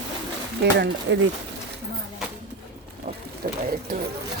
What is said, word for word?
ఈ రెండు ఇది